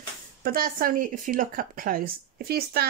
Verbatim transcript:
But that's only if you look up close. If you stand